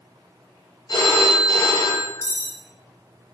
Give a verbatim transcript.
(no speech)